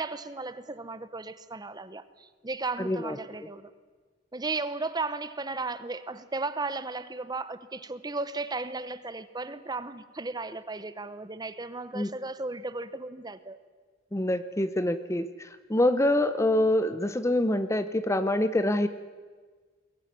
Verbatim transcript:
त्यापासून मला ते सगळं माझं प्रोजेक्ट्स बनावं लागलं. जे काम अरे होतं माझ्याकडे बापरे! तेवढं. म्हणजे एवढं प्रामाणिकपणा राहा म्हणजे असं तेव्हा कळालं मला, की बाबा अ, ठीक आहे छोटी गोष्ट आहे टाईम लागला चालेल, पण प्रामाणिकपणे राहिलं पाहिजे कामामध्ये. नाहीतर मग अ, हं. सगळं असं उलटं-पुलटं होऊन जातं. नक्कीच, नक्कीच. मग अ, जसं तुम्ही म्हणतायत, की प्रामाणिक राहील